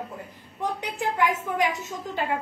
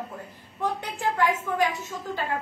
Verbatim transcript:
করে, প্রত্যেকটা প্রাইস করবে একশো সত্তর টাকা